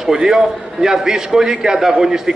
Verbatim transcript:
Σχολείο, μια δύσκολη και ανταγωνιστική